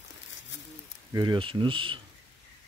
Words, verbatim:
Görüyorsunuz.